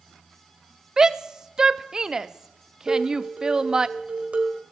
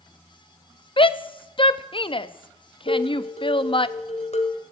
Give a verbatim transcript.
Mister Penis, can you fill my...